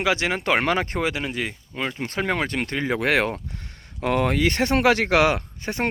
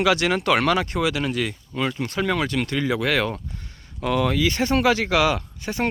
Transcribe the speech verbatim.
가지는 또 얼마나 키워야 되는지 오늘 좀 설명을 좀 드리려고 해요. 어, 이 새송가지가 새송